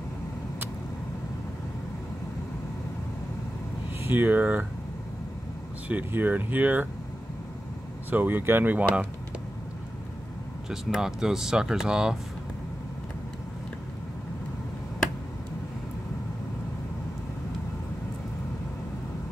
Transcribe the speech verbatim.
here, see it here and here. So we, again, we want to just knock those suckers off.